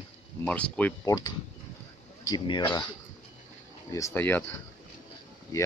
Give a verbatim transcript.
морской порт Кемера, где стоят